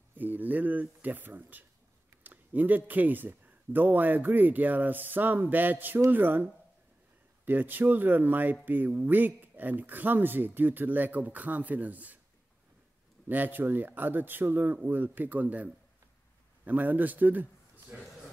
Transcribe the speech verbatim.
a little different. In that case, though I agree there are some bad children, their children might be weak and clumsy due to lack of confidence. Naturally, other children will pick on them. Am I understood? Yes, sir.